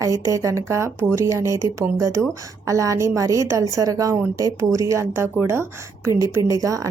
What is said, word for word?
అయితే కనుక పూరి అనేది పొంగదు. అలా అని మరీ దలసరగా ఉంటే పూరి అంతా కూడా పిండి పిండిగా